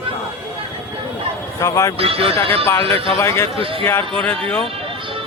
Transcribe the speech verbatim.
সবাই ভিডিওটাকে পারলে সবাইকে একটু শেয়ার করে দিও।